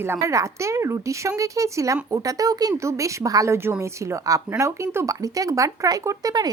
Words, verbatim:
রাতের রুটির সঙ্গে খেয়েছিলাম, ওটাতেও কিন্তু বেশ ভালো জমেছিল। আপনারাও কিন্তু বাড়িতে একবার ট্রাই করতে পারেন।